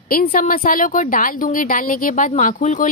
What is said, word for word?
इन सब मसालों को डाल दूंगी। डालने के बाद माखुल को